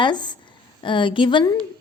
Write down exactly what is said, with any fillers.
has uh, given